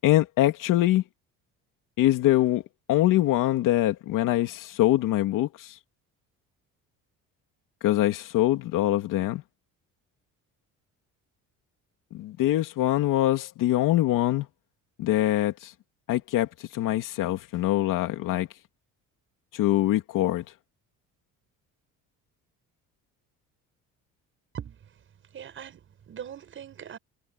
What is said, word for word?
and actually is the w- only one that when I sold my books, because I sold all of them, this one was the only one that I kept to myself, you know, like like to record. Yeah, I don't think